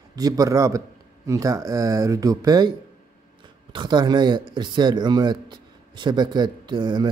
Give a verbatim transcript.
تجيب الرابط نتاع ردوباي وتختار هنايا ارسال عملة شبكة عملة